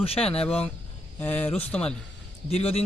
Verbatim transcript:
হোসেন এবং রুস্তম আলী দীর্ঘদিন